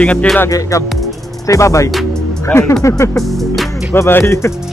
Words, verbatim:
Ingat kayo lagi. Say bye-bye. Bye. Bye-bye.